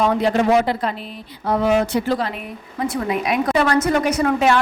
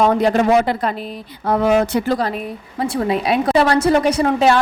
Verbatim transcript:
బాగుంది. అక్కడ వాటర్ కానీ చెట్లు కానీ మంచిగా ఉన్నాయి. అండ్ మంచి లొకేషన్ ఉంటే